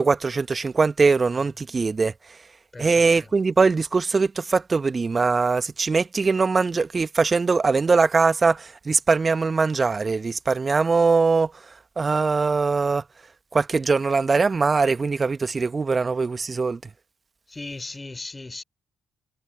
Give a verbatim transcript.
quattrocentocinquanta euro non ti chiede. E Perfetto. quindi poi il discorso che ti ho fatto prima, se ci metti che non mangia, che facendo, avendo la casa risparmiamo il mangiare, risparmiamo eh, qualche giorno l'andare a mare, quindi capito, si recuperano poi questi soldi. Sì, sì, sì, sì.